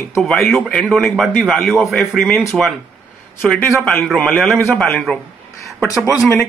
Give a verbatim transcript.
तो while loop and होने के बाद दी value of f remains one, so it is a palindrome. Malayalam is a palindrome. But suppose मैंने